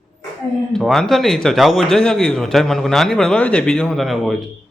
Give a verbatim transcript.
તો વાંધો નહીં તો જવું હોય જઈ શકીશું જઈ મને નાની પણ આવી જાય બીજું હું તને હોય